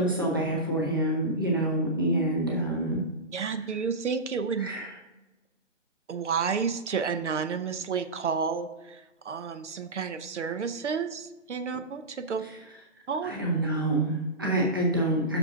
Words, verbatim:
so bad for him, you know, and um, Yeah, do you think it would wise to anonymously call um, some kind of services, you know, to go, I oh, don't know. I I don't I